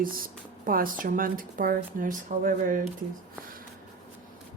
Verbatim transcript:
These past romantic partners, however it is.